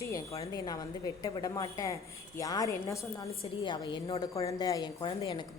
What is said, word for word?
என் குழந்தைய நான் வந்து வெட்ட விட மாட்டேன், யார் என்ன சொன்னாலும் சரி, அவள் என்னோட குழந்தை, என் குழந்தை எனக்கு